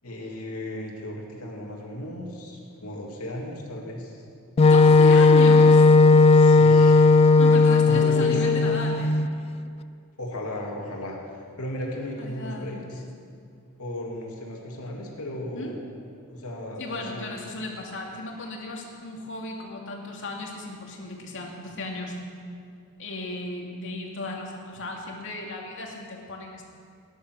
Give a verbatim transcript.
Eh, yo creo que llevamos más o menos como doce años, tal vez. ¡doce años! Sí. No, pero entonces tú ya estás al nivel de Nadal, ¿eh? Ojalá, ojalá. Pero mira que hay como unos Ojalá. breaks por unos temas personales, pero, ¿Mm? o sea, Sí, bueno, claro, eso suele pasar. Encima, cuando llevas un hobby como tantos años, es imposible que sean doce años eh, de ir todas las... O sea, siempre la vida se interpone en